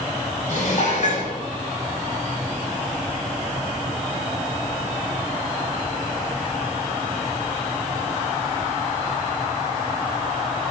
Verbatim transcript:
(no speech)